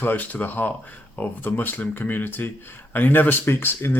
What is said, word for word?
close to the heart of the Muslim community, and he never speaks in